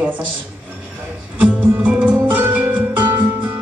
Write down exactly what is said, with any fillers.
Kiitos.